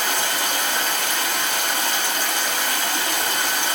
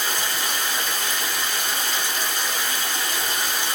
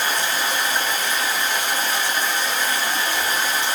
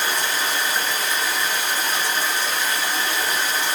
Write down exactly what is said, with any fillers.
(no speech)